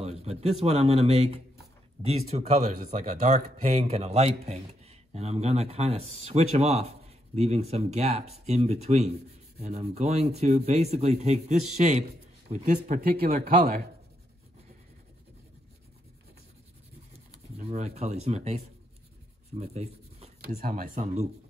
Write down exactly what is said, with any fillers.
But this one I'm gonna make these two colors. It's like a dark pink and a light pink. And I'm gonna kind of switch them off, leaving some gaps in between. And I'm going to basically take this shape with this particular color. Remember I color, you see my face? See my face? This is how my son Luke